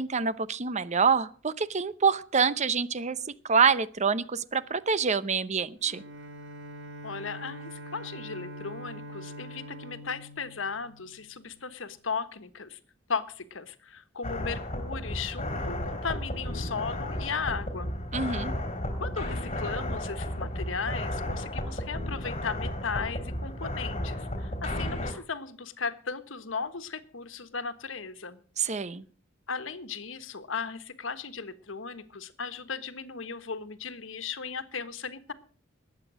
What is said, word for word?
Entenda um pouquinho melhor por que que é importante a gente reciclar eletrônicos para proteger o meio ambiente. Olha, a reciclagem de eletrônicos evita que metais pesados e substâncias tóxicas, tóxicas, como mercúrio e chumbo, contaminem o solo e a água. Uhum. Quando reciclamos esses materiais, conseguimos reaproveitar metais e componentes. Assim, não precisamos buscar tantos novos recursos da natureza. Sei. Além disso, a reciclagem de eletrônicos ajuda a diminuir o volume de lixo em aterros sanitários.